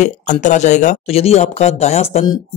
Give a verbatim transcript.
अंतर आ जाएगा। तो यदि आपका दायां स्तन